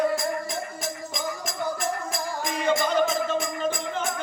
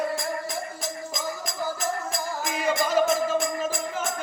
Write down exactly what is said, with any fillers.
బాధపడుతూ ఉన్నాడు.